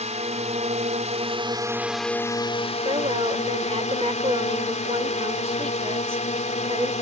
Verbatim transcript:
Stir well and then add the macaroni with one pound of sweeteners. Cut in